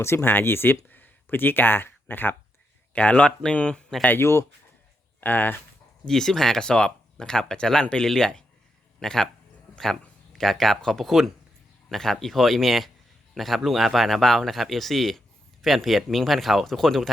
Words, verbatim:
สิบห้า ยี่สิบพฤศจิกานะครับกะล็อตหนึ่งนะครับอยู่อ่ายี่สิบห้ากระสอบนะครับก็จะลั่นไปเรื่อยๆนะครับครับกะกราบขอบพระคุณนะครับอีพออีเมนะครับลุงอาปานาเบานะครับเอฟซีแฟนเพจมิงพันเขาทุกคนทุกท่าน